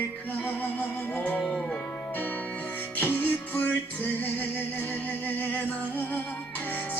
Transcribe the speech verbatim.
기쁠 때나